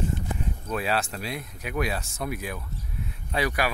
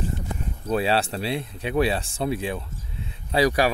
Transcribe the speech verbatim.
Goiás também. Aqui é Goiás, São Miguel. Tá aí o cavalo.